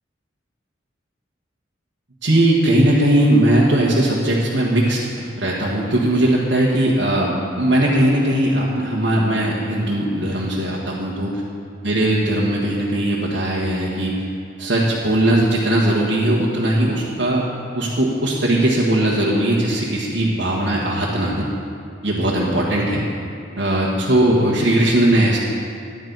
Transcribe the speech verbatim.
जी, कहीं न कहीं मैं तो ऐसे सब्जेक्ट्स में मिक्स्ड रहता हूँ क्योंकि मुझे लगता है कि अ, मैंने कहीं न कहीं अपने हमा मैं हिंदू धर्म से आता हूँ, तो मेरे धर्म में कहीं न कहीं ये बताया गया है कि सच बोलना जितना ज़रूरी है, उतना ही उसका उसको उस तरीके से बोलना ज़रूरी है, जिससे किसी की भावनाएँ आहत ना हों। ये बहुत इम्पोर्टेंट है। अ, सो श्री कृष्ण ने ऐस